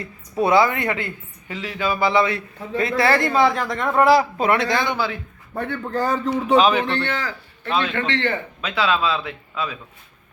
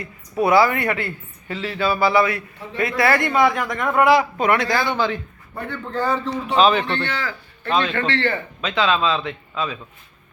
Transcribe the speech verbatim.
ਭੋਰਾ ਵੀ ਨਹੀਂ ਹਟੀ ਹਿੱਲੀ ਜਾਂ ਮੰਨ ਲਾ ਬਈ ਕਈ ਤਹਿ ਜੀ ਮਾਰ ਜਾਂਦੀਆਂ ਨਾ ਭਰਾੜਾ ਭੋਰਾ ਨਹੀਂ ਤਹਿ ਤੋਂ ਮਾਰੀ ਬਾਈ ਜੀ ਬਗੈਰ ਜੂੜ ਤੋਂ ਆ ਵੇਖੋ ਤੁਸੀਂ ਆ ਵੇਖੋ ਠੰਡੀ ਹੈ ਬਾਈ ਧਾਰਾ ਮਾਰ ਦੇ ਆ ਵੇਖੋ